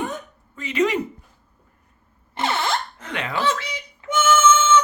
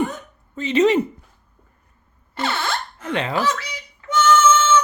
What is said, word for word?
What are you doing? Hello.